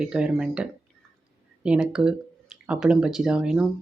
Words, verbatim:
ரிக்குயர்மெண்ட்டு எனக்கு அப்பளம் பஜ்ஜி தான் வேணும்.